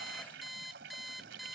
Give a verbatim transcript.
(no speech)